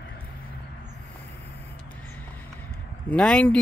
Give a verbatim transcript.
ninety